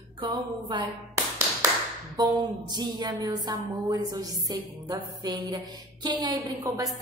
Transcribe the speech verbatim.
Como vai? Bom dia, meus amores. Hoje, segunda-feira. Quem aí brincou bastante?